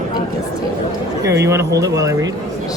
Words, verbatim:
Here, you want to hold it while I read?